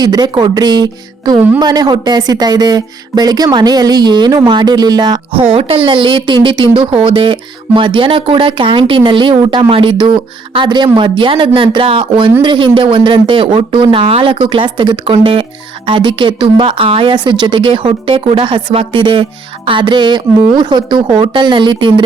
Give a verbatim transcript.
ಇದ್ರೆ ಕೊಡ್ರಿ, ತುಂಬಾನೇ ಹೊಟ್ಟೆ ಹಸಿತಾ ಇದೆ. ಬೆಳಿಗ್ಗೆ ಮನೆಯಲ್ಲಿ ಏನು ಮಾಡಿರ್ಲಿಲ್ಲ, ಹೋಟೆಲ್ ನಲ್ಲಿ ತಿಂಡಿ ತಿಂದು ಹೋದೆ. ಮಧ್ಯಾಹ್ನ ಕೂಡ ಕ್ಯಾಂಟೀನ್ ನಲ್ಲಿ ಊಟ ಮಾಡಿದ್ದು. ಆದ್ರೆ ಮಧ್ಯಾಹ್ನದ ನಂತರ ಒಂದ್ರ ಹಿಂದೆ ಒಂದ್ರಂತೆ ಒಟ್ಟು ನಾಲ್ಕು ಕ್ಲಾಸ್ ತೆಗೆದುಕೊಂಡೆ. ಅದಕ್ಕೆ ತುಂಬಾ ಆಯಾಸದ ಜೊತೆಗೆ ಹೊಟ್ಟೆ ಕೂಡ ಹಸುವಾಗ್ತಿದೆ. ಆದ್ರೆ ಮೂರ್ ಹೊತ್ತು ಹೋಟೆಲ್ ನಲ್ಲಿ ತಿಂದ್ರೆ